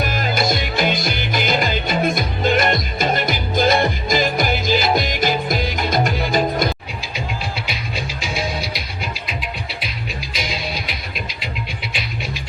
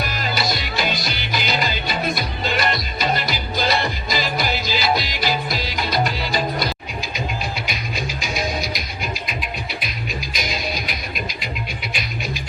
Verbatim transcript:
(no speech)